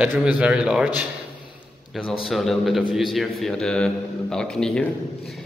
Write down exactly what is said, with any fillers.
Bedroom is very large. There's also a little bit of views here via the, the balcony here.